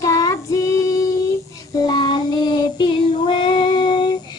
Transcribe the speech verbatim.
Cáp gì là lệ biển quê